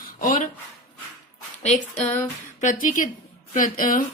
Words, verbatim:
और एक पृथ्वी के